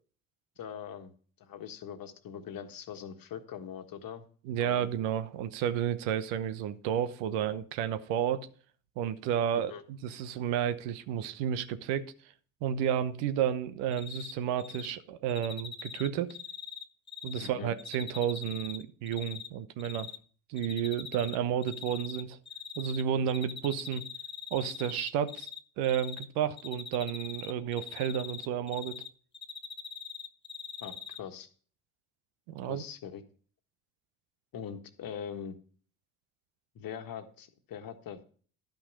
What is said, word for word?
Da, da habe ich sogar was drüber gelernt. Das war so ein Völkermord, oder? Ja, genau. Und Srebrenica ist irgendwie so ein Dorf oder ein kleiner Vorort. Und äh, Mhm. das ist so mehrheitlich muslimisch geprägt. Und die haben die dann äh, systematisch ähm, getötet. Und das waren Mhm. halt zehntausend Jungen und Männer, die dann ermordet worden sind. Also die wurden dann mit Bussen aus der Stadt ähm, gebracht und dann irgendwie auf Feldern und so ermordet. Ah, krass. Ja, Das ist ja richtig. Und ähm, wer hat, wer hat da